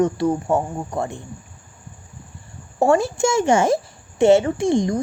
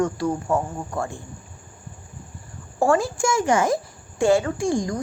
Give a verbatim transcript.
ব্রত ভঙ্গ করেন। অনেক জায়গায় তেরোটি লুচি